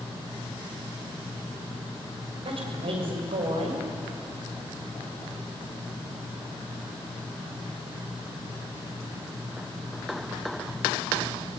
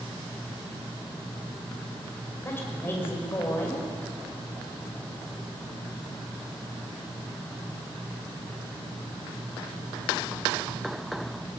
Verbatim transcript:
Such a lazy boy.